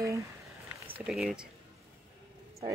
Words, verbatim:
Super cute.